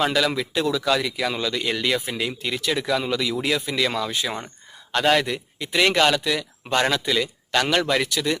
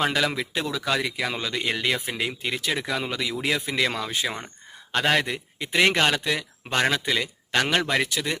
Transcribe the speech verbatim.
മണ്ഡലം വിട്ടുകൊടുക്കാതിരിക്കുക എന്നുള്ളത് L D എഫിന്റെയും തിരിച്ചെടുക്കുക എന്നുള്ളത് യു ഡി എഫിന്റെയും ആവശ്യമാണ്. അതായത് ഇത്രയും കാലത്തെ ഭരണത്തിൽ തങ്ങൾ ഭരിച്ചത്